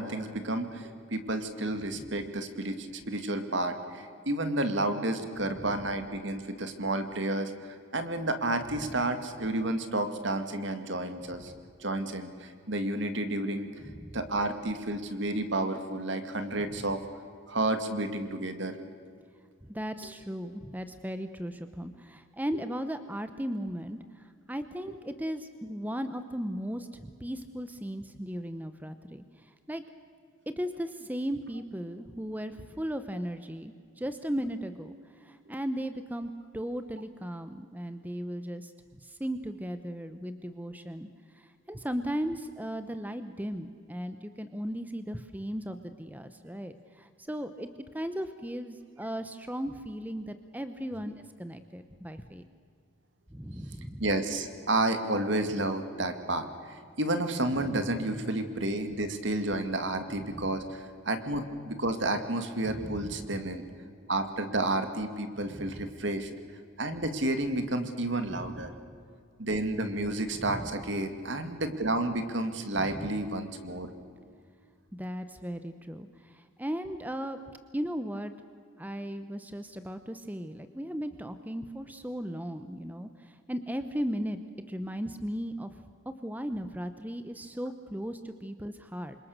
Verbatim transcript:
things become, people still respect the spirit- spiritual part. Even the loudest Garba night begins with the small prayers, and when the Aarti starts, everyone stops dancing and joins us, joins in. The unity during the Aarti feels very powerful, like hundreds of hearts beating together. That's true. That's very true, Shubham. And about the Aarti movement, I think it is one of the most peaceful scenes during Navratri. Like, it is the same people who were full of energy just a minute ago, and they become totally calm and they will just sing together with devotion. And sometimes uh, the light dim and you can only see the flames of the diyas, right? So it, it kind of gives a strong feeling that everyone is connected by faith. Yes, I always love that part. Even if someone doesn't usually pray, they still join the aarti because atmo- because the atmosphere pulls them in. After the aarti, people feel refreshed, and the cheering becomes even louder. Then the music starts again, and the ground becomes lively once more. That's very true. And uh, you know what? I was just about to say, like, we have been talking for so long, you know, and every minute it reminds me of, of why Navratri is so close to people's heart.